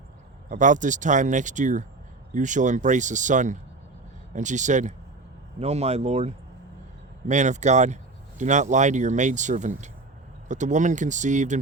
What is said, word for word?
About this time next year you shall embrace a son. And she said, No, my lord. Man of God, do not lie to your maidservant. But the woman conceived and